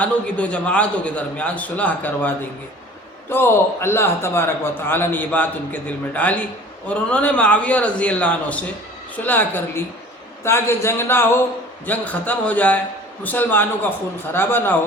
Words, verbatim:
की दो जमातों के दरमियान सुलह करवा देंगे। तो अल्लाह तबारक व तआला ने ये बात उनके दिल में डाली और उन्होंने मुआविया रज़ी अल्लाह अन्हु से सुलह कर ली ताकि जंग ना हो, जंग ख़त्म हो जाए, मुसलमानों का खून खराबा ना हो।